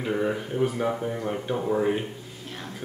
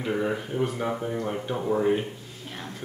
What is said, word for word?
It was nothing, like, don't worry. Yeah.